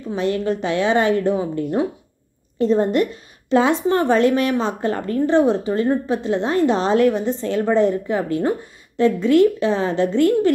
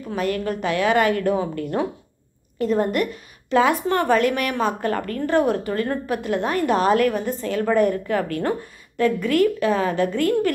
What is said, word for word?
மையங்கள் தயாராகிடும் அப்படின்னும் இது வந்து பிளாஸ்மா வளிமயமாக்கல் அப்படின்ற ஒரு தொழில்நுட்பத்தில் தான் இந்த ஆலை வந்து செயல்பட இருக்குது அப்படின்னும் த கிரீன் த கிரீன்